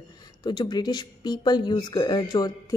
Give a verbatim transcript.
तो जो British people use जो